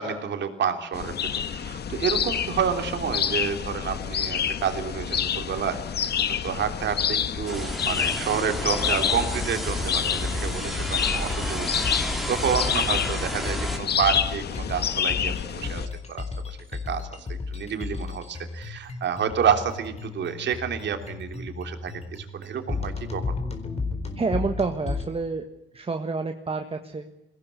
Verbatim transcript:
নিতে হলেও পান শহরের ভেতরে। তো এরকম কি হয় অনেক সময় যে ধরেন আপনি একটা কাজে বের হয়েছেন দুপুরবেলায়, তো হাঁটতে, হাঁটতে একটু মানে শহরের জঞ্জাল, কংক্রিটের জঞ্জাল আপনি যেটাকে বলে সেটা তখন হয়তো দেখা যায় যে কোনো পার্কে কোনো গাছতলায় গিয়ে আপনি বসে আছেন বা রাস্তার পাশে একটা গাছ আছে, একটু নিরিবিলি মনে হচ্ছে, আহ, হয়তো রাস্তা থেকে একটু দূরে, সেখানে গিয়ে আপনি নিরিবিলি বসে থাকেন কিছুক্ষণ, এরকম হয় কি কখনো? হ্যাঁ, এমনটাও হয়। আসলে শহরে অনেক পার্ক আছে।